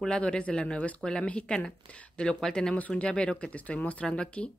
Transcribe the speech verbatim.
manipuladores de la nueva escuela mexicana, de lo cual tenemos un llavero que te estoy mostrando aquí.